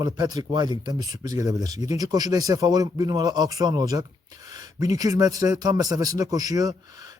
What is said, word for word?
Patrick Wilding'den bir sürpriz gelebilir. yedinci koşuda ise favorim bir numaralı Aksuan olacak. bin iki yüz metre tam mesafesinde koşuyor.